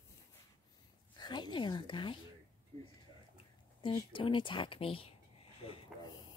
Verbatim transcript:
Hi there, little guy. Don't, don't attack me.